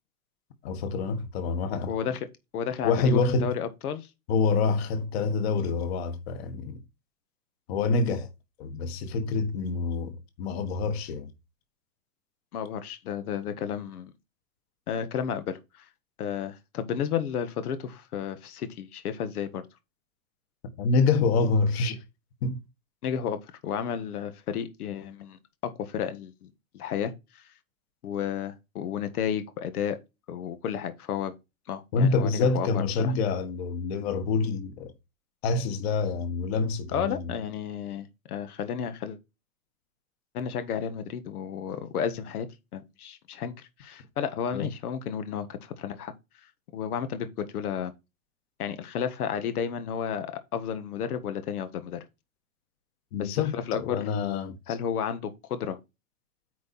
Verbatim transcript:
او فتره طبعا. واحد وهو داخل وهو داخل على واحد تاني موسم واخد، دوري ابطال. هو راح خد ثلاثة دوري ورا بعض، فيعني هو نجح، بس فكرة انه ما ابهرش يعني. ما ابهرش، ده ده ده كلام، آه كلام اقبله. آه طب بالنسبه لفترته في في السيتي شايفها ازاي برضو؟ نجح وابهر. نجح وابهر وعمل فريق آه، من اقوى فرق الحياه، و... ونتائج واداء وكل حاجه، فهو اه وانت يعني هو نجح بالذات وابهر بصراحه. كمشجع ليفربول حاسس ده يعني، ولمسه اه لا كمان. يعني، آه خلاني خلاني اشجع ريال مدريد و... وازم حياتي، مش مش هنكر. فلا هو اه ماشي، هو ممكن نقول ان هو كانت فتره ناجحه. و- وعامه بيب جوارديولا يعني الخلاف عليه دايما ان هو افضل مدرب ولا تاني افضل مدرب. بس الخلاف بالظبط. الاكبر، وانا هل هو عنده قدره